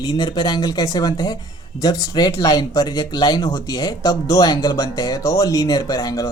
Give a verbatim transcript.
Linear पर angle कैसे बनते हैं? जब स्ट्रेट लाइन पर एक लाइन होती है तब दो एंगल बनते हैं तो लीनियर पर एंगल